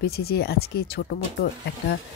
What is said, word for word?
পেয়েছি যে আজকে ছোটো মোটো একটা